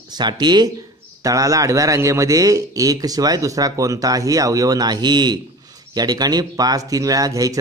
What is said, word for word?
साठी तळाला आडव्या रांगेमध्ये एक शिवाय दुसरा कोणताही अवयव नाही। या ठिकाणी पाच तीन वेळा घ्यायचे